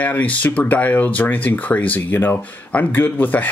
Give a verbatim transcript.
add any super diodes or anything crazy, you know. I'm good with a